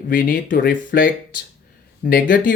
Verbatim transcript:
we need to reflect negative